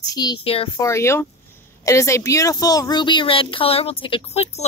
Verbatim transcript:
tea here for you. It is a beautiful ruby red color. We'll take a quick look.